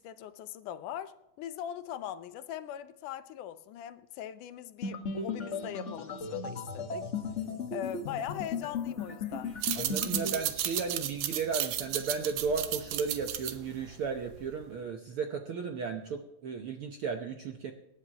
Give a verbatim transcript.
bisiklet rotası da var. Biz de onu tamamlayacağız. Hem böyle bir tatil olsun hem sevdiğimiz bir hobimizi de yapalım o sırada istedik. Ee, bayağı heyecanlıyım o yüzden. Anladım ya, ben şeyi alayım, bilgileri alayım. Sen de, ben de doğa koşuları yapıyorum, yürüyüşler yapıyorum. Ee, size katılırım yani, çok e, ilginç geldi. Üç ülke